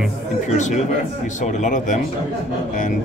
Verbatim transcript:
In pure silver, we sold a lot of them, and